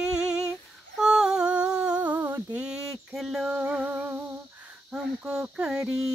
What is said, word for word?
ओ देख लो हमको करी